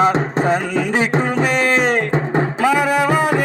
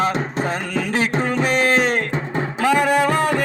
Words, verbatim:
சந்திக்குமே மறவாதே